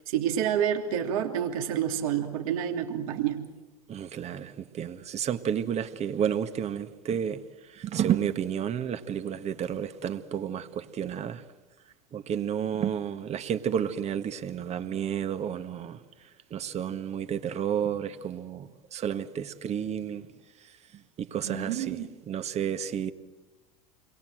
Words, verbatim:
Si quisiera ver terror, tengo que hacerlo sola, porque nadie me acompaña. Mm, claro, entiendo. Si son películas que, bueno, últimamente, según mi opinión, las películas de terror están un poco más cuestionadas. Porque no, la gente por lo general dice no dan miedo o no, no son muy de terror, es como solamente screaming y cosas así. No sé si